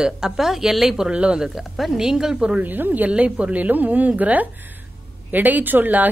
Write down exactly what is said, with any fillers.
அப்ப எல்லை பொருள்ல வந்திருக்கு. அப்ப நீங்கள் பொருளிலும் எல்லை பொருளிலும் உம்ங்கிற இடைச்சொல்லாக